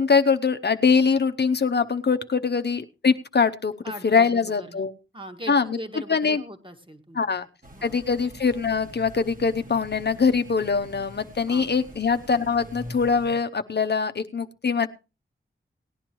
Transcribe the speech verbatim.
काय करतो daily routine सोडून आपण कट कधी-कधी ट्रिप काढतो, कुठे काढतो फिरायला बरोबर. जातो. हां, गेट हां, मग ती टुगेदर पण वगैरे एक होत असेल तुमचं. हां, कधी-कधी फिरणं किंवा कधी-कधी पाहुण्यांना घरी बोलावणं. मग त्यांनी हां. एक ह्या तणावातनं थोडा वेळ आपल्याला एक मुक्ती